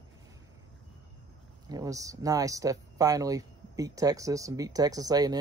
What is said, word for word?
It was nice to finally beat Texas and beat Texas A and M.